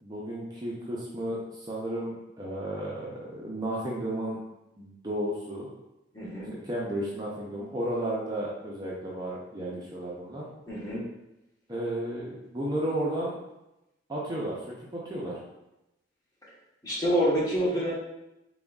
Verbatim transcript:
Bugünkü kısmı sanırım eee Nottingham'ın doğusu. Hı hı. İşte Cambridge, Nottingham oralarda özellikle var yerleşiyorlar bunlar. Hı hı. Eee, bunları oradan atıyorlar, söküp atıyorlar. İşte oradaki o dönem